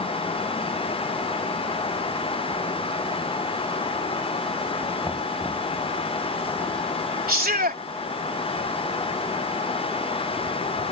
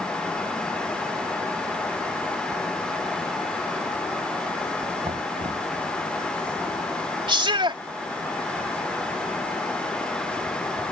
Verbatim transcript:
Shit!